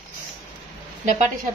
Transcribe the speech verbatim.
এটা পাটিসাপটা